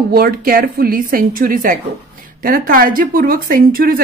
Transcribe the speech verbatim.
word carefully centuries ago. त्यानं काळजीपूर्वक centuries